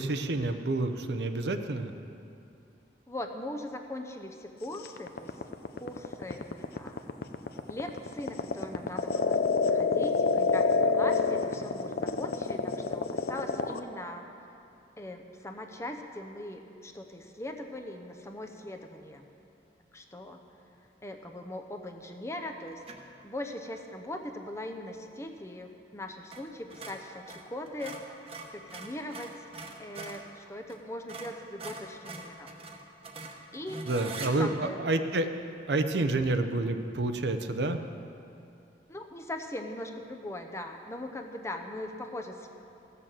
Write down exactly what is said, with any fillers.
Посвящение было что, не обязательно? Вот, мы уже закончили все курсы, курсы лекции, на которые нам надо было сходить, поиграть в классе, это все мы уже закончили, так что осталась именно э, сама часть, где мы что-то исследовали, именно само исследование. Так что э, как бы мы оба инженера, то есть большая часть работы это была именно сидеть и в нашем случае писать всякие коды, программировать, э, что это можно делать с любой точки мира. И да, а вы ай ти-инженеры были, получается, да? Ну, не совсем, немножко другое, да. Но мы как бы, да, мы в похожей